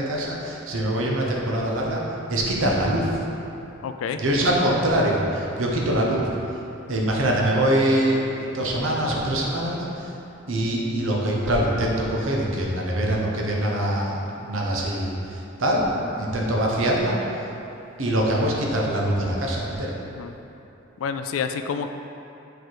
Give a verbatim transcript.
casa, si me voy a una temporada larga, es quitar la luz. Okay. Yo es al contrario, yo quito la luz. Eh, imagínate, me voy dos semanas o tres semanas y, y lo que, claro, intento coger y que en la nevera no quede nada, nada así, tal, intento vaciarla y lo que hago es quitar la luz de la casa. Bueno, sí, así como